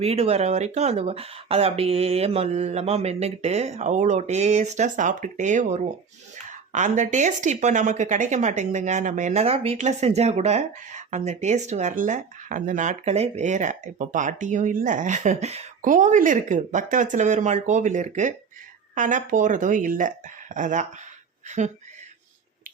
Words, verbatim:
வீடு வர வரைக்கும் அந்த அதை அப்படியே மெல்லமாக மென்னுக்கிட்டு அவ்வளோ டேஸ்ட்டாக சாப்பிட்டுக்கிட்டே வருவோம். அந்த டேஸ்ட் இப்போ நமக்கு கிடைக்க மாட்டேங்குதுங்க. நம்ம என்ன தான் வீட்டில் செஞ்சால் கூட அந்த டேஸ்ட் வரல. அந்த நாட்களே வேறு. இப்போ பாட்டியும் இல்லை, கோவில் இருக்குது, பக்தவத்சல பெருமாள் கோவில் இருக்குது, ஆனால் போகிறதும் இல்லை. அதான்